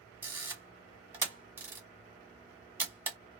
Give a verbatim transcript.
(no speech)